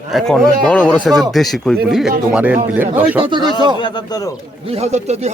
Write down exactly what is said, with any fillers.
এখন বড় বড় সাইজের দেশি কইগুলি একদম আর এল বিলের দর্শক